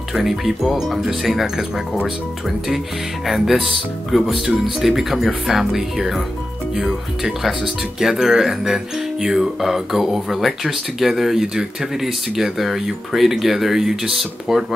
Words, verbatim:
twenty people. I'm just saying that because my cohort is twenty, and this group of students, they become your family here. You take classes together, and then you uh, go over lectures together, you do activities together, you pray together, you just support one